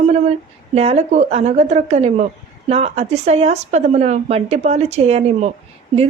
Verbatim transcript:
నేలకు అనగద్రొక్కనిమ్ము, నా అతిశయాస్పదమును మంటిపాలు చేయనిమ్ము.